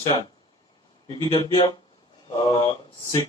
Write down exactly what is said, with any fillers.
चल, क्योंकि जब भी आप